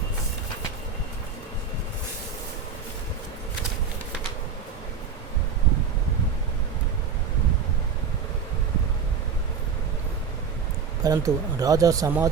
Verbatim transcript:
परंतु राजा समाज